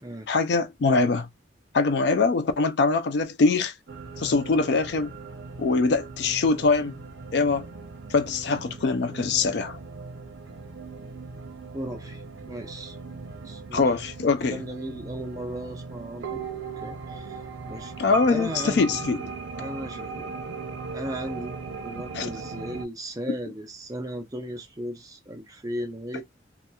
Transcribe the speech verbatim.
مم. حاجه مرعبه، حاجه مرعبه. وطالما انت عامل رقم زي ده في التاريخ، فزت بطوله في الاخر، وبدات الشو تايم ايرا، فانت تستحق تكون المركز السابع. خرافي. نايس. خرافي. اوكي. جميل، اول مره اسمع عنه. اوكي ماشي. اه استفيد استفيد. انا شايف انا عندي المركز السادس سان أنطونيو سبيرز ألفين